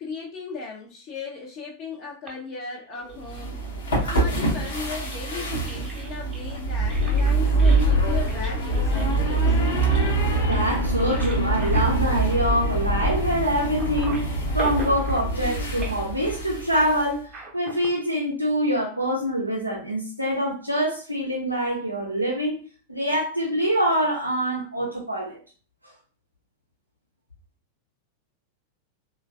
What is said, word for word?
creating them, share, shaping a career, a home, or even your daily routines in a way that aligns with your values and dreams. That's so true. I love the idea of a life where everything from work objects to hobbies to travel will feeds into your personal vision instead of just feeling like you're living reactively or on autopilot.